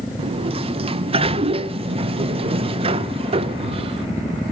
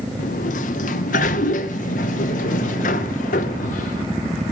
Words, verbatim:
(no speech)